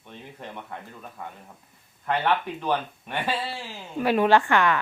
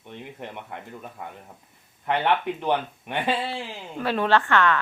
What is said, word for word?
ตัวนี้ไม่เคยเอามาขายไม่รู้ราคาเลยครับใครรับปิดด่วนไม่รู้ราคา